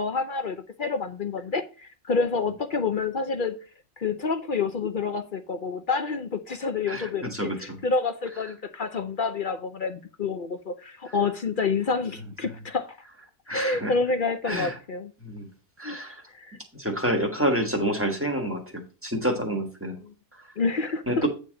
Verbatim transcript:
하나로 이렇게 새로 만든 건데 그래서 어떻게 보면 사실은 그 트럼프 요소도 들어갔을 거고 뭐 다른 독재자들 요소도 이렇게 그쵸, 그쵸. 들어갔을 거니까 다 정답이라고 그랬는데 그거 보고서 어 진짜 인상 깊다 그런 생각했던 것 같아요. 음. 역할, 역할을 진짜 너무 잘 수행한 것 같아요. 진짜 짜증났어요. 근데 또